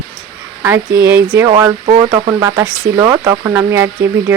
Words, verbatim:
আর কি এই যে অল্প তখন বাতাস ছিল, তখন আমি আর কি ভিডিও